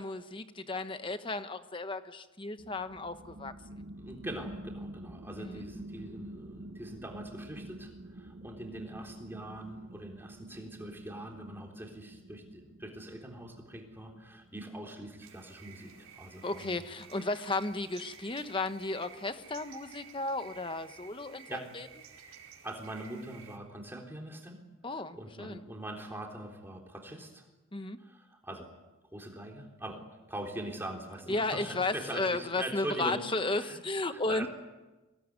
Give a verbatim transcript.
Musik, die deine Eltern auch selber gespielt haben, aufgewachsen? Genau, genau, genau. Also die, die, die sind damals geflüchtet und in den ersten Jahren oder in den ersten zehn, zwölf Jahren, wenn man hauptsächlich durch, durch das Elternhaus geprägt war, lief ausschließlich klassische Musik. Also, okay, und was haben die gespielt? Waren die Orchestermusiker oder Solointerpreten? Ja. Also meine Mutter war Konzertpianistin. Oh, und schön. Mein, und mein Vater war Bratschist. Mhm. Also große Geige. Aber brauche ich dir nicht sagen, das heißt nicht. Ja, ich weiß, äh, was eine Bratsche ist. Und